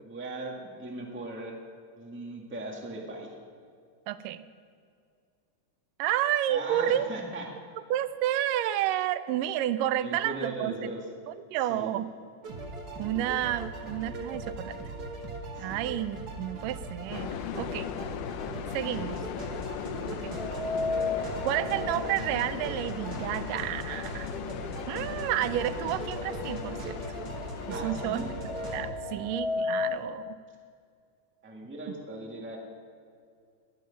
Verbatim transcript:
Voy a irme por un pedazo de pay. Ok. ¡Ay, incorrecto! Ah, ¡No puede ser! Mira, incorrecta las ninguna de dos. las dos. Sí. Coño. Una, una caja de chocolate. Ay, no puede ser. Ok, seguimos. Ok. ¿Cuál es el nombre real de Lady Gaga? Mm, ayer estuvo aquí en Brasil, por cierto. Es un Ah, show sí. espectacular. Sí, claro. A mí me hubiera gustado llegar